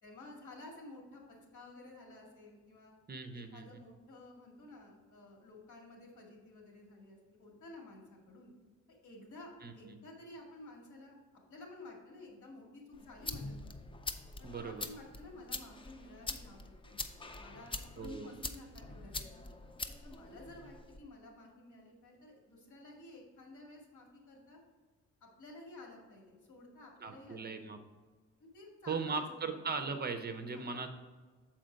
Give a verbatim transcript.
तेव्हा झाला असेल मोठा पचका वगैरे झाला असेल किंवा हं, हं, हं, एखादं हं. मोठं म्हणतो ना अ, लोकांमध्ये फजिती वगैरे झाली असेल, होतं ना माणसाकडून. तर एकदा हं, हं. एकदा तरी आपण माणसाला आपल्याला पण वाटतं ना, एकदा मोठी चूक झाली माझ्याकडून. पण मला बरोबर. कसं वाटतं ना, मला माफी मिळावी ह्यावेळेस. मला हो. तुम्ही बसू नका तेवढ्या वेळेला. तर मला जर वाटतं, की मला माफी मिळाली पाहिजे, तर दुसऱ्यालाही एखाद्या वेळेस माफी करता आपल्यालाही आलं पाहिजे. सोडता आपल्यालाही आलं आपल्यालाही माफ पाहिजे. आणि ते हो, माफ चांगलंच आहे करता म्हणजे आलं पाहिजे. म्हणजे हां. मनात